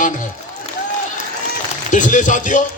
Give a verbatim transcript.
है। इसलिए साथियों